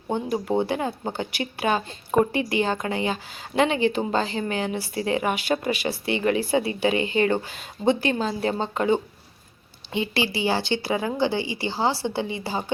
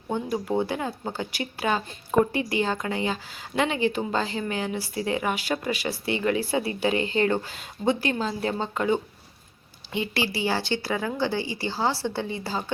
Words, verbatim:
ಒಂದು ಬೋಧನಾತ್ಮಕ ಚಿತ್ರ ಕೊಟ್ಟಿದ್ದೀಯಾ ಕಣಯ್ಯ. ನನಗೆ ತುಂಬ ಹೆಮ್ಮೆ ಅನ್ನಿಸ್ತಿದೆ. ರಾಷ್ಟ್ರ ಪ್ರಶಸ್ತಿ ಗಳಿಸದಿದ್ದರೆ ಹೇಳು. ಬುದ್ಧಿಮಾಂದ್ಯ ಮಕ್ಕಳು ಇಟ್ಟಿದ್ದೀಯಾ. ಚಿತ್ರರಂಗದ ಇತಿಹಾಸದಲ್ಲಿ ದಾಖಲೆ